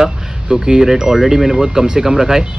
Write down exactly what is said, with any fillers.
क्योंकि rate already मैंने बहुत कम से कम रखा है।